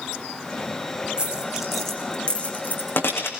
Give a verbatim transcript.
(no speech)